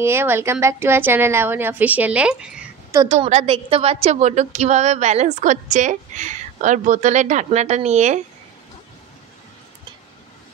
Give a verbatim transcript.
Welcome back to our channel Laboni অফিসিয়ালে। তো তোমরা দেখতে পাচ্ছ বটু কিভাবে ব্যালেন্স করছে ওর বোতলের ঢাকনাটা নিয়ে।